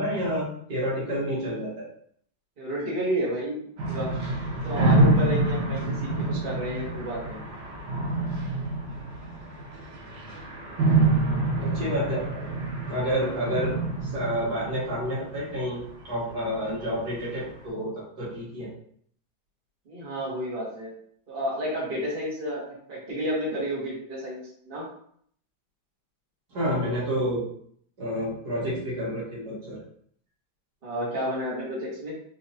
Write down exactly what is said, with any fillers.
है या थियोरेटिकल में ही चल जाता है? थ्योरेटिकल ही है भाई पूरा। तो हमारे ऊपर है कि हम कहीं से सीख के कुछ कर रहे हैं, वो बात है। अच्छी बात है। अगर अगर स- बाद में काम में आता है कहीं जॉब रिलेटेड तो तब तो ठीक ही है। नहीं हाँ वही बात है। तो लाइक अब डेटा साइंस प्रैक्टिकली आपने करी होगी डेटा साइंस ना। हाँ, मैंने तो प्रोजेक्ट्स भी कर रखे बहुत सारे। अ, क्या बनाया आपने प्रोजेक्ट्स में।